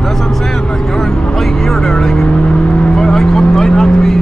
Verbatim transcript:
That's what I'm saying, like, you're in a high gear there, like, if I, I couldn't, I'd have to be